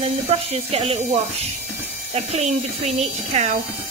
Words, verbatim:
Then the brushes get a little wash. They're clean between each cow.